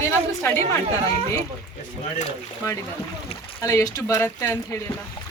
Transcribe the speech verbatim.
ಏನಾದರೂ ಸ್ಟಡಿ ಮಾಡ್ತಾರಾ ಇಲ್ಲಿ? ಮಾಡಿದ್ದಾರೆ. ಅಲ್ಲ ಎಷ್ಟು ಬರುತ್ತೆ ಅಂತ ಹೇಳಿ ಎಲ್ಲ